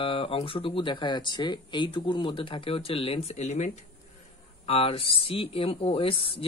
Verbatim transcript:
অংশটুকু দেখা যাচ্ছে এইটুকুর মধ্যে থাকে হচ্ছে লেন্স এলিমেন্ট, আর সিএমওএস